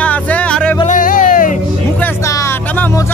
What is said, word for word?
আছে আরে বলে মুকেশ দা তামা